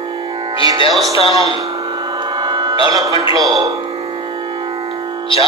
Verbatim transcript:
ఈ దేవస్థానం డెవలప్మెంట్లో